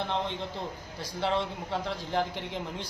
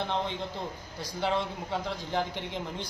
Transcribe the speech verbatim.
ನಾವು ಇವತ್ತು ತಹಸೀಲ್ದಾರ್ ಮುಖಾಂತರ ಜಿಲ್ಲಾಧಿಕಾರಿಗೆ ಮನವಿ